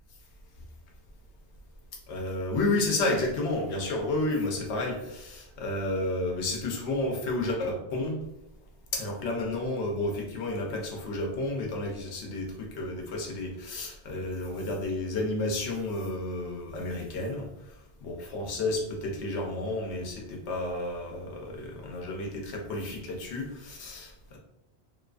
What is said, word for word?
Euh, oui, oui, c'est ça, exactement, bien sûr. Oui, oui, moi c'est pareil. Euh, mais c'était souvent fait au Japon. Alors que là maintenant, euh, bon, effectivement, il y en a plein qui sont faits au Japon, mais dans la c'est des trucs, euh, des fois c'est des, euh, on va dire des animations euh, américaines. Bon, françaises peut-être légèrement, mais c'était pas, euh, on n'a jamais été très prolifique là-dessus.